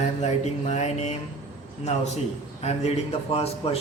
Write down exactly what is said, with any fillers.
I am writing my name. Now see, I am reading the first question.